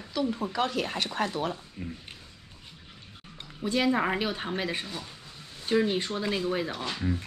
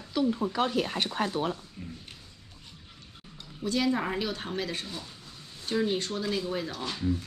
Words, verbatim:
动坐高铁还是快多了。嗯。我今天早上遛堂妹的时候，就是你说的那个位置哦。嗯。